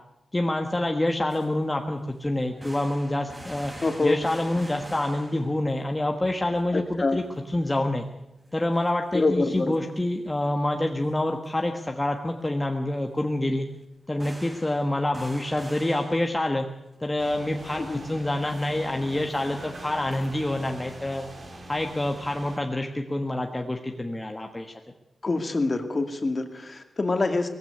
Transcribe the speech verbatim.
की माणसाला यश आलं म्हणून आपण खचू नये किंवा मग जास्त अ, हो, यश हो. आलं म्हणून जास्त आनंदी होऊ नये आणि अपयश आलं म्हणजे अच्छा. कुठेतरी खचून जाऊ नये. तर मला वाटतंय की बरोबर, ही बरोबर. गोष्टी अ, माझ्या जीवनावर फार एक सकारात्मक परिणाम ग करून गेली. तर नक्कीच अ, मला भविष्यात जरी अपयश आलं, तर अ, मी फार हं, हं. खचून जाणार नाही आणि यश आलं तर फार आनंदी होणार नाही. तर हा एक अ, फार मोठा दृष्टिकोन मला त्या गोष्टीतून मिळाला अपयशातून. खूप सुंदर, खूप सुंदर. तर मला हेच